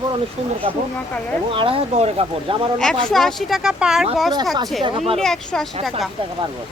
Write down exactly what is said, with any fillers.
অনেক সুন্দর কাপড় এবং আড়াই দরের কাপড় জামার একশো আশি টাকা পার গজ থাকছে, অনলি একশো আশি টাকা পার গজ।